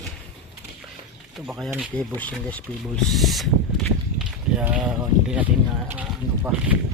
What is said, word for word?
Ito baka yan pebbles yung guys, pebbles. Kaya hindi natin na uh, ano pa